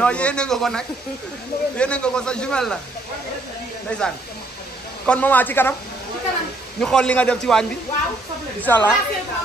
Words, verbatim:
non yéene nga ko nag yéene nga ko sa jumelle la ndeysaan kon maman ci kanam ci kanam ñu xool li nga def ci waañ bi waaw incha allah